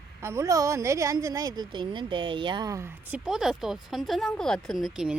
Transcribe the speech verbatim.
아, 물론 내려앉은 아이들도 있는데, 야, 집보다 또 선전한 것 같은 느낌이네.